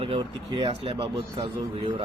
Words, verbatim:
मार्गावरती खेळ असल्याबाबतचा जो व्हिडिओ